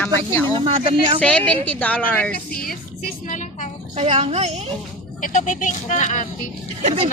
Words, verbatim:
Naman niya, oh. seventy dollars. Sis, sis na lang tawag. Kaya nga eh. Ito, bibing ka. Na ate.